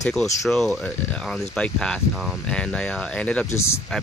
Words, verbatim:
take a little stroll uh, on this bike path, um, and I uh, ended up just I